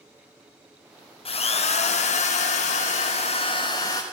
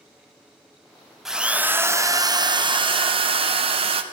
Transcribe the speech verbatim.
(no speech)